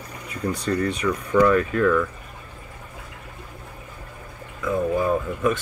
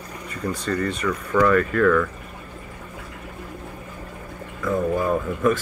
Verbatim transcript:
As you can see, these are fry here. Oh wow, it looks